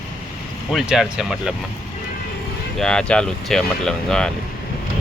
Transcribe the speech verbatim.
Full charge છે મતલબમાં. આ ચાલુ જ છે મતલબ.